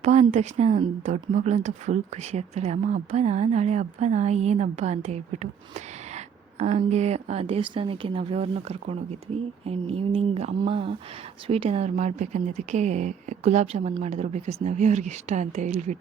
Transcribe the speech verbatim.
ಹಬ್ಬ ಅಂದ ತಕ್ಷಣ ನನ್ನ ದೊಡ್ಡ ಮಗಳಂತೂ ಫುಲ್ ಖುಷಿ ಆಗ್ತಾಳೆ. ಅಮ್ಮ ಹಬ್ಬನಾ, ನಾಳೆ ಹಬ್ಬನಾ, ಏನು ಹಬ್ಬ ಅಂತ ಹೇಳ್ಬಿಟ್ಟು. ಹಂಗೆ ಆ ದೇವಸ್ಥಾನಕ್ಕೆ ನಾವ್ಯವ್ರನ್ನೂ ಕರ್ಕೊಂಡೋಗಿದ್ವಿ. ಆ್ಯಂಡ್ ಈವ್ನಿಂಗ್ ಅಮ್ಮ ಸ್ವೀಟ್ ಏನಾದ್ರು ಮಾಡಬೇಕಂದಿದ್ದಕ್ಕೆ ಗುಲಾಬ್ ಜಾಮೂನ್ ಮಾಡಿದ್ರು, ಬಿಕಾಸ್ ನಾವ್ಯವ್ರಿಗೆ ಇಷ್ಟ ಅಂತ ಹೇಳ್ಬಿಟ್ಟು.